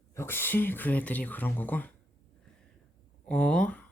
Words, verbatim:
역시 그 애들이 그런 거고. 어?